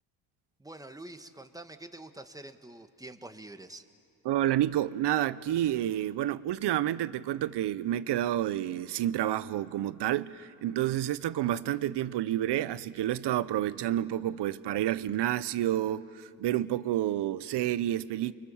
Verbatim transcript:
Bueno, Luis, contame qué te gusta hacer en tus tiempos libres. Hola Nico, nada, aquí, eh, bueno, últimamente te cuento que me he quedado eh, sin trabajo como tal, entonces esto con bastante tiempo libre, así que lo he estado aprovechando un poco pues para ir al gimnasio, ver un poco series, películas.